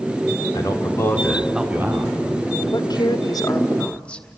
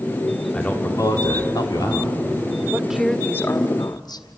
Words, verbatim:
I don't propose to help you out. What characters are Argonauts?